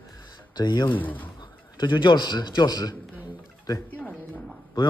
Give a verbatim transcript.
真硬啊！这就叫屎，叫屎。对。对。不用。